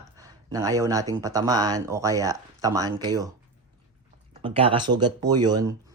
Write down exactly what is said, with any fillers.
nang ayaw nating patamaan o kaya tamaan kayo. Magkakasugat po yun